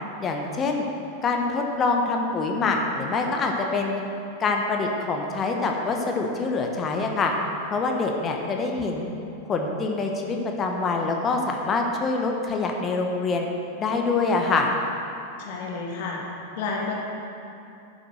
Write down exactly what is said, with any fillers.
อย่างเช่นการทดลองทำปุ๋ยหมักหรือไม่ก็อาจจะเป็นการประดิษฐ์ของใช้จากวัสดุที่เหลือใช้อะค่ะเพราะว่าเด็กเนี่ยจะได้เห็นผลจริงในชีวิตประจำวันแล้วก็สามารถช่วยลดขยะในโรงเรียนได้ด้วยอะค่ะใช่เลยค่ะหลาย